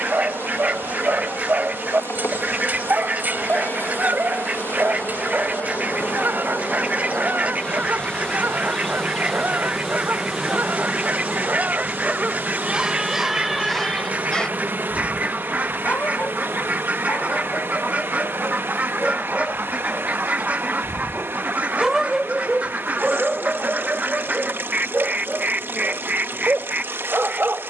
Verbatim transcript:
Oh!